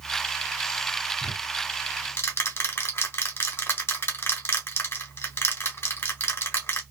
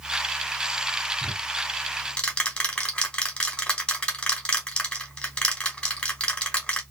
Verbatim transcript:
(no speech)